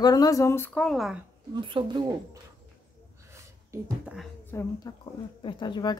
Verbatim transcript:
Agora, nós vamos colar um sobre o outro. Eita, sai muita cola. Apertar devagar.